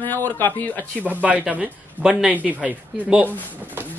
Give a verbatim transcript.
है और काफी अच्छी भब्बा आइटम है। वन नाइन्टी फाइव वो